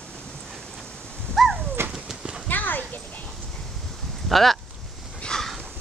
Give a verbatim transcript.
Woo! Now you get the game. Đó đó.